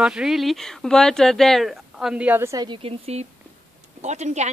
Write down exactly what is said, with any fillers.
Not really, but uh, there on the other side you can see Cotton Candy.